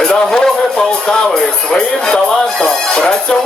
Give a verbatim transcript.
Педагоги Полтави своїм талантом працювали.